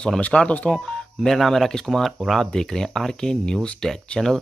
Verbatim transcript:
सो नमस्कार दोस्तों, मेरा नाम है राकेश कुमार और आप देख रहे हैं आर के न्यूज़ टेक चैनल।